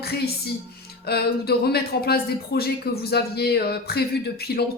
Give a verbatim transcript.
montrer ici, euh, ou de remettre en place des projets que vous aviez euh, prévus depuis longtemps.